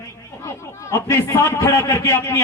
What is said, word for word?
अपने साथ खड़ा करके अपनी